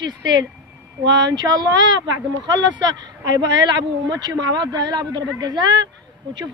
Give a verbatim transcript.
يستاهل، وان شاء الله بعد ما نخلص هيبقى هيلعبوا ماتش مع بعض، هيلعبوا ضربات جزاء ونشوف